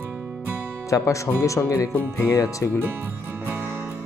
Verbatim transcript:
চাপার সঙ্গে সঙ্গে দেখুন ভেঙে যাচ্ছে এগুলো।